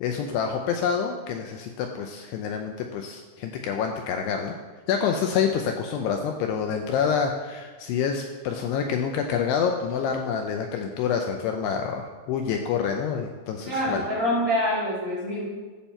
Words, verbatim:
Es un trabajo pesado que necesita, pues, generalmente, pues, gente que aguante cargarlo. Ya cuando estás ahí, pues te acostumbras, ¿no? Pero de entrada, si es personal que nunca ha cargado, pues no la arma, le da calentura, se enferma, huye, corre, ¿no? Entonces, Claro, te mal. rompe algo, pues bien.